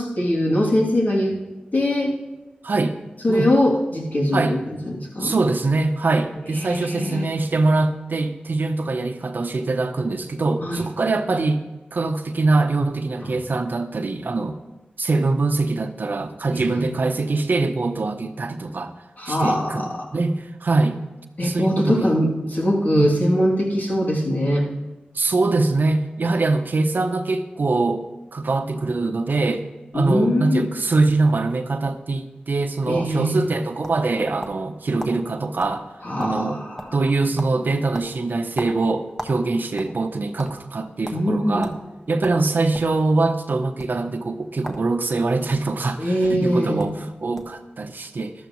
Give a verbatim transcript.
っていうのを先生が言って、はい。それを実験するっていう感じなんですか？はい、そうですね。はい。で、最初説明してもらって、手順とかやり方を教えていただくんですけど、はい、そこからやっぱり科学的な量的な計算だったり、あの、成分分析だったら、自分で解析してレポートを上げたりとかしていくね。はい。レポートとかすごく専門的そうですね。そうですね。やはりあの、計算が結構関わってくるので、あの、なんていうか、数字の丸め方って言って、その小数点どこまで、あの、広げるかとか、あの、どういうそのデータの信頼性を表現してレポートに書くとかっていうところが、やっぱりあの、最初はちょっとうまくいかなくて、こう結構ボロクソ言われたりとか、いうことも多かったりして、